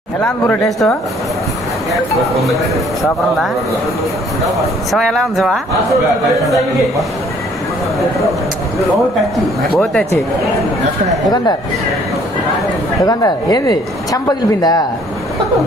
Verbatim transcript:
ఎలా ఉంది bro taste? Super ఉందా? శివ ఎలా ఉంది శివ? बहुत अच्छी दुकानदार दुकानदार ఏంది చెంప దిలిపిందా?